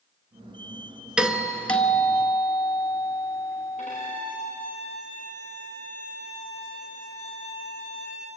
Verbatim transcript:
(no speech)